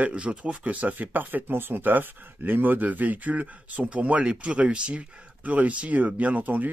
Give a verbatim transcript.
Je trouve que ça fait parfaitement son taf. Les modes véhicules sont pour moi les plus réussis, plus réussis bien entendu.